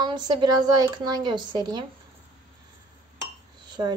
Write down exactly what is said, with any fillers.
Size biraz daha yakından göstereyim. Şöyle.